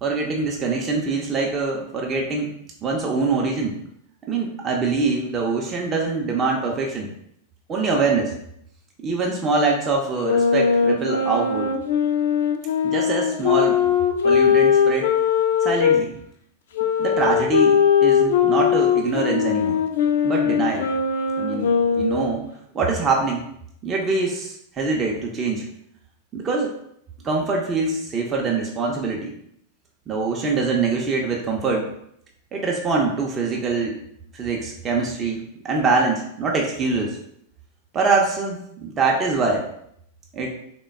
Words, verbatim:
Forgetting this connection feels like uh, forgetting one's own origin. I mean, I believe the ocean doesn't demand perfection, only awareness. Even small acts of uh, respect ripple outward, just as small pollutants spread silently. The tragedy is not uh, ignorance anymore, but denial. I mean, we know what is happening, yet we s- hesitate to change because comfort feels safer than responsibility. The ocean doesn't negotiate with comfort, it responds to physical physics, chemistry, and balance, not excuses. Perhaps uh, that is why it